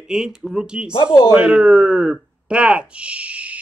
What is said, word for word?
Ink Rookie My Sweater boy. Patch.